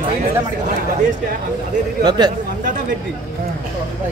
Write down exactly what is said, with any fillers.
okay